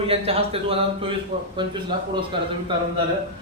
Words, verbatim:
यांच्या हस्ते दोन हजार चोवीस पंचवीस ला पुरस्काराचं वितरण झालं.